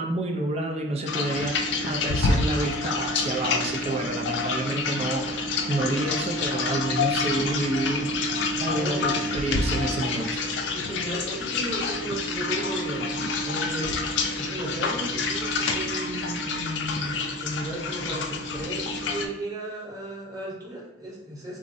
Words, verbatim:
muy nublado y no se podía apreciar la vista hacia abajo, así que bueno, lamentablemente no, no vi eso, pero al menos sí viví alguna otra experiencia en ese momento. ¿Qué altura es, es esta?